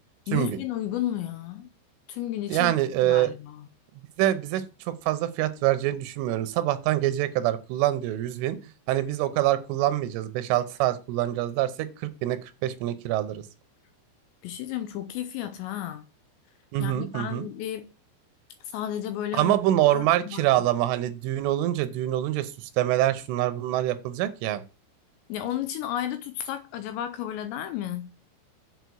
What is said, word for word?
Tüm Yüz bin gün. uygun mu ya? Tüm gün için Yani uygun e, galiba. bize bize çok fazla fiyat vereceğini düşünmüyorum. Sabahtan geceye kadar kullan diyor yüz bin. Hani biz o kadar kullanmayacağız. Beş altı saat kullanacağız dersek kırk bine kırk beş bine kiralarız. Bir şey diyeyim, çok iyi fiyat ha. Hı hı Yani hı. Hı. ben bir sadece böyle hani Ama bu normal kiralama, hani düğün olunca düğün olunca süslemeler şunlar bunlar yapılacak ya. ya onun için ayrı tutsak acaba kabul eder mi?